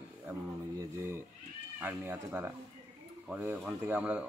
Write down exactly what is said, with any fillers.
ইয়ে যে আর্মি আছে তারা। পরে ওখান থেকে আমরা